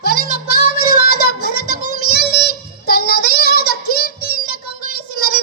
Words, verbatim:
ಪರಮ ಪಾವನವಾದ ಭರತ ಭೂಮಿಯಲ್ಲಿ ತನ್ನದೇ ಆದ ಕೀರ್ತಿಯಿಂದ ಕಂಗೊಳಿಸಿ ಮೆರೆದ